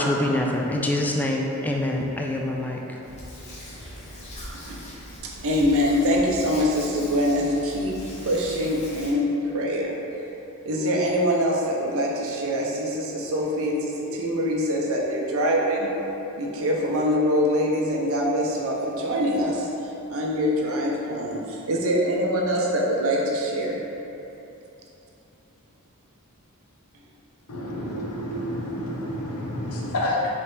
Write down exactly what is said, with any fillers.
will be never. In Jesus' name, amen. I give my mic. Amen. Thank you so much, Sister Gwen. Keep pushing in prayer. Is there anyone else that would like to share? I see Sister Sophie and Sister T. Marie says that they're driving. Be careful on the road, ladies, and God bless you all for joining us on your drive home. Is there anyone else that would like to share? Uh,